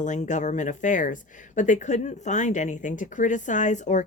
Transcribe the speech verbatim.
in government affairs, but they couldn't find anything to criticize or